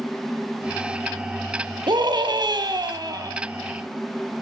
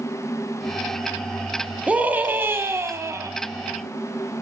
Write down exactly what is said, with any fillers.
(no speech)